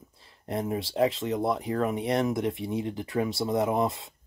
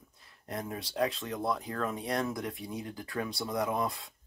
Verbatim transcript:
And there's actually a lot here on the end that if you needed to trim some of that off,